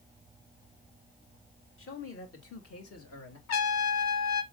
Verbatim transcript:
Show me that the two cases are an